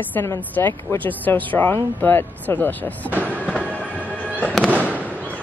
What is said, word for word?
cinnamon stick, which is so strong but so delicious.